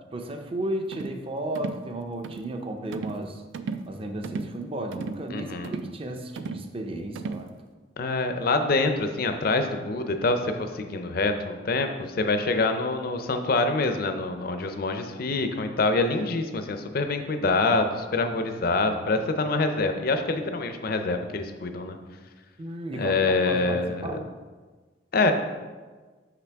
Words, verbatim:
Tipo, eu sempre fui, tirei foto, tem uma voltinha, comprei umas, umas lembrancinhas e fui embora. Eu nunca nem sabia que tinha esse tipo de experiência lá. É, lá dentro, assim, atrás do Buda e tal, se você for seguindo reto um tempo, você vai chegar no, no santuário mesmo, né? No, onde os monges ficam e tal. E é lindíssimo, assim, é super bem cuidado, super arborizado. Parece que você tá numa reserva. E acho que é literalmente uma reserva que eles cuidam, né? Hum, e como que é o santuário que você É, fala? é,